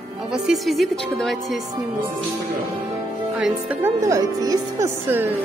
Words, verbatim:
А у вас есть визиточка? Давайте я сниму. А, Инстаграм давайте. Есть у вас...